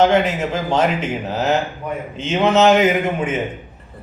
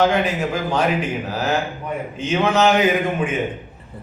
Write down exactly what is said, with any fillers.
நீங்க போய் மாறிட்டீங்கன்னா இவனாக இருக்க முடியாது.